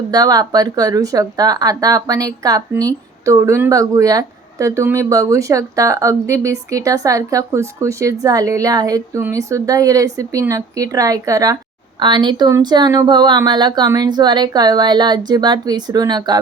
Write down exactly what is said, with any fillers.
सुद्धा वापर करू शकता। आता आपण एक कापणी तोडून बघूयात। तर तुम्ही बघू शकता अगदी बिस्किटासारख्या खुसखुशीत झालेल्या आहेत। तुम्ही सुद्धा ही रेसिपी नक्की ट्राय करा आणि तुमचे अनुभव आम्हाला कमेंट्सद्वारे कळवायला अजिबात विसरू नका।